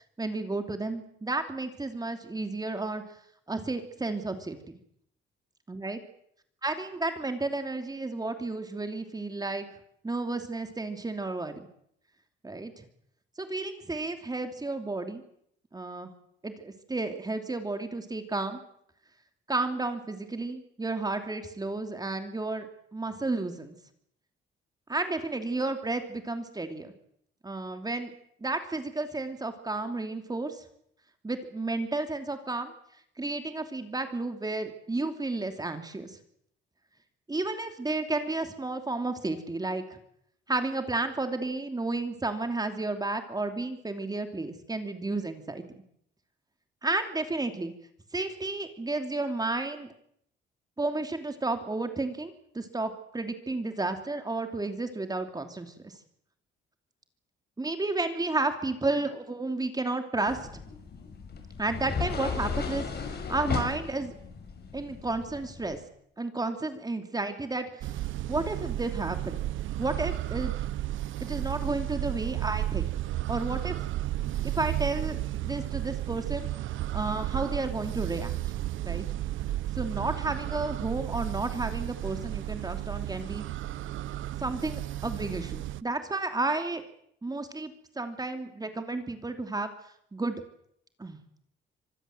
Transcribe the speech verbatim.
when we go to them. That makes it much easier, or a sa- sense of safety, right? I think that mental energy is what usually feel like nervousness, tension, or worry, right? So feeling safe helps your body. Uh, it stay helps your body to stay calm, calm down physically. Your heart rate slows and your muscle loosens, and definitely your breath becomes steadier. Uh, when that physical sense of calm reinforce with mental sense of calm, creating a feedback loop where you feel less anxious. Even if there can be a small form of safety, like having a plan for the day, knowing someone has your back, or being familiar place can reduce anxiety. And definitely, safety gives your mind permission to stop overthinking, to stop predicting disaster, or to exist without constant stress. Maybe when we have people whom we cannot trust, at that time, what happens is our mind is in constant stress and constant anxiety that what if, if this happen? What if it, it is not going to the way I think? Or what if if I tell this to this person, uh, how they are going to react, right? So not having a home or not having a person you can trust on can be something a big issue. That's why I mostly sometimes recommend people to have good